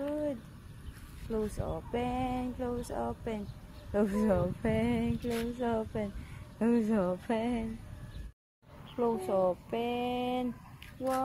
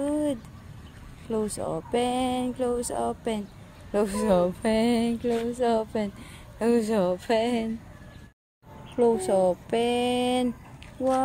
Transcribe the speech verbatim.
Good. Close, open, close, open. Close, open, close, open. Close, open. Close, open. Wow.